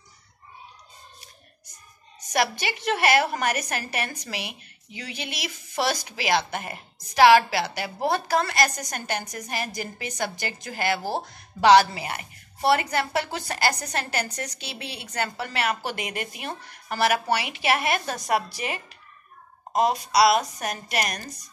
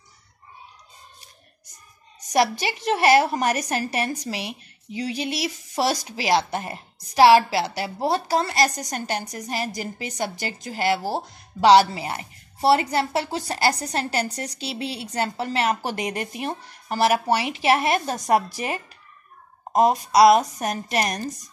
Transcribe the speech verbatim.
Subject जो है हमारे सेंटेंस में यूजुअली फर्स्ट पे आता है, स्टार्ट पे आता है। बहुत कम ऐसे सेंटेंसेस हैं जिन पे सब्जेक्ट जो है वो बाद में आए। फॉर एग्जांपल कुछ ऐसे सेंटेंसेस की भी एग्जांपल मैं आपको दे देती हूँ। हमारा पॉइंट क्या है, the subject of a sentence